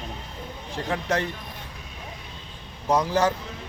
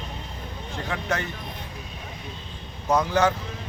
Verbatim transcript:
সেখানটাই বাংলার